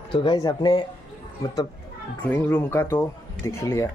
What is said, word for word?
तो गाइस आपने मतलब ड्राइंग रूम का तो देख लिया,